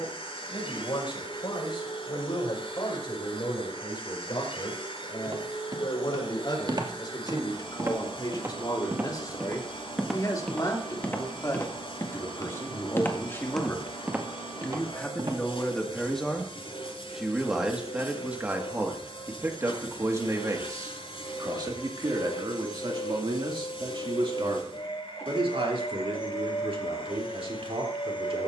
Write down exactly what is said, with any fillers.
maybe once or twice, when Will has positively known of a case where a doctor, uh, where one or the other has continued to call on patients longer than necessary, he has laughed at them, but to the person who opened, she murmured, "Do you happen to know where the Perrys are?" She realized that it was Guy Pollock. He picked up the cloisonné vase. Across it, he peered at her with such loneliness that she was startled. But his eyes faded into impersonality as he talked of the